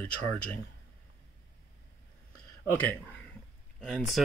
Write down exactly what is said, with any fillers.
Charging. Okay, and so